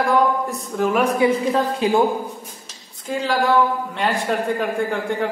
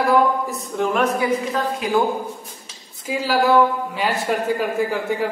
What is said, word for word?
लगाओ, इस roller scale के साथ खेलो, स्केल लगाओ, मैच करते करते करते करते